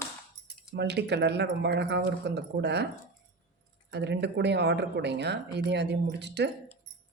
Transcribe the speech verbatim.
Multi கலரில் ரொம்ப அழகாகவும் இருக்கும் இந்த கூடை. அது ரெண்டு கூடையும் ஆர்டர் கூடைங்க. இதையும் அதையும் முடிச்சுட்டு